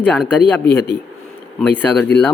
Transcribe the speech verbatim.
જાણકારી આપી હતી। મહીસાગર જિલ્લા